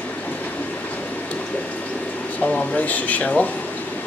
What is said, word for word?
So I'm ready to shower.